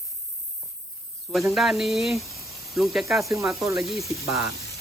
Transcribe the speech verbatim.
ส่วนทางด้านนี้ลุงใจกล้าซื้อมาต้นละยี่สิบบาท